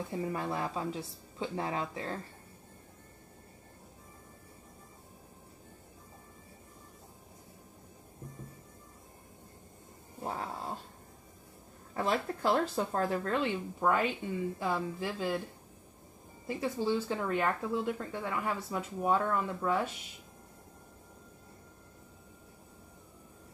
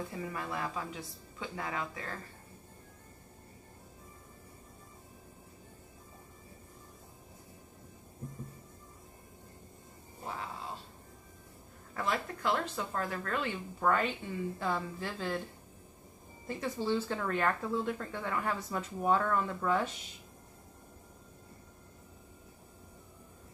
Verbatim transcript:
with him in my lap. I'm just putting that out there. Wow. I like the colors so far. They're really bright and um, vivid. I think this blue is going to react a little different because I don't have as much water on the brush.